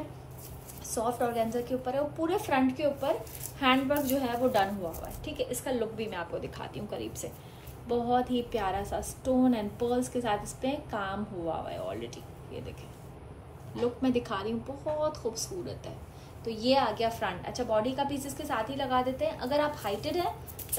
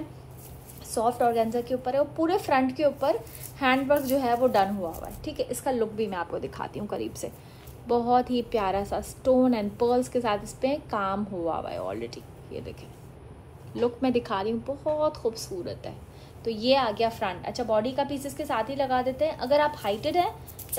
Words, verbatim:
Soft organza के ऊपर है और पूरे फ्रंट के ऊपर हैंड वर्क जो है वो डन हुआ हुआ है। ठीक है, इसका लुक भी मैं आपको दिखाती हूँ करीब से। बहुत ही प्यारा सा स्टोन एंड पर्ल्स के साथ इस पर काम हुआ हुआ है ऑलरेडी। ये देखें, लुक मैं दिखा रही हूँ, बहुत खूबसूरत है। तो ये आ गया फ्रंट। अच्छा, बॉडी का पीस इसके साथ ही लगा देते हैं। अगर आप हाइटेड हैं